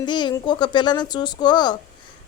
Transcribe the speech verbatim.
ఇంకొక పిల్లను చూసుకో